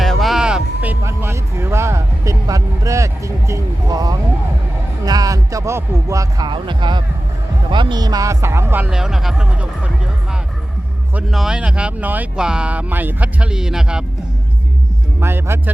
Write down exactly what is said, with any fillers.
แต่ว่าเป็นวันนี้ถือว่าเป็นวันแรกจริงๆของงานเจ้าพ่อปู่บัวขาวนะครับแต่ว่ามีมาสามวันแล้วนะครับท่านผู้ชมคนเยอะมากคนน้อยนะครับน้อยกว่าใหม่พัชรีนะครับใหม่พัช